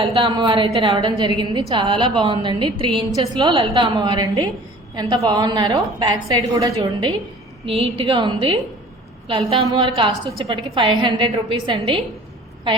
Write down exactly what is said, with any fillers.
లలిత అమ్మవారు అయితే రావడం జరిగింది. చాలా బాగుందండి. త్రీ ఇంచెస్లో లలిత అమ్మవారు అండి. ఎంత బాగున్నారో. బ్యాక్ సైడ్ కూడా చూడండి, నీట్గా ఉంది. లలిత అమ్మవారి కాస్ట్ వచ్చేప్పటికి ఫైవ్ హండ్రెడ్ రూపీస్ అండి.